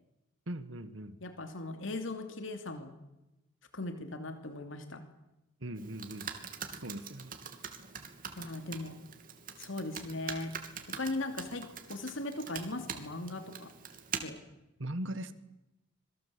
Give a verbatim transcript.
うんうんやっぱその映像の綺麗さも含めてだなって思いました。うんうんうんうんそうですよね。ああでもそうですね。他になんか最おすすめとかありますか？漫画とかで。漫画です